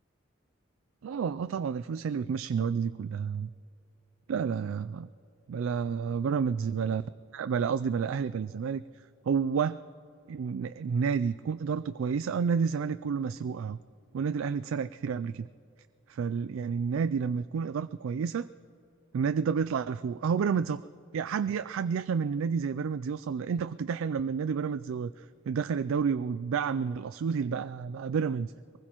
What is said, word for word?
اه اه طبعا الفلوس هي اللي بتمشي النوادي دي كلها. لا لا، بلا بيراميدز، بلا بلا قصدي بلا اهلي بلا الزمالك. هو الن- النادي تكون ادارته كويسه. اه النادي الزمالك كله مسروق اهو، والنادي الاهلي اتسرق كتير قبل كده. فال يعني النادي لما تكون ادارته كويسه، النادي ده بيطلع لفوق. اهو بيراميدز اهو. يعني حد حد يحلم ان النادي زي بيراميدز يوصل ل- انت كنت تحلم لما النادي بيراميدز دخل الدوري واتباع من الاسيوطي بقى بقى بيراميدز؟